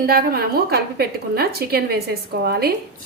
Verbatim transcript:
ఇందాక మనము కలిపి పెట్టుకున్న చికెన్ వేసేసుకోవాలి.